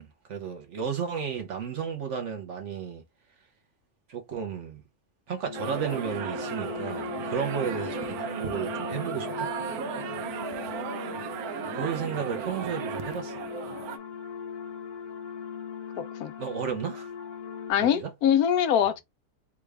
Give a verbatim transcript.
그래도 여성이 남성보다는 많이 조금 평가 절하되는 면이 있으니까 그런 거에 대해서 좀 이걸 좀 해보고 싶다. 그런 생각을 평소에도 좀 해봤어. 그렇군. 너 어렵나? 아니? 얘기가? 이 흥미로워.